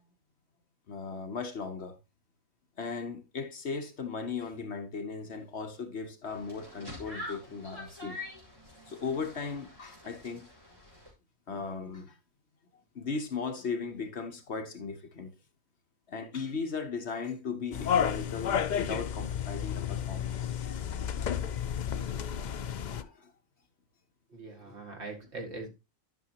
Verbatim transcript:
uh, much longer, and it saves the money on the maintenance and also gives a more controlled braking uh, feel. So over time, I think um, these small saving becomes quite significant. And E Vs are designed to be All right. All economical right. Thank you. without compromising the performance. Yeah, I, I,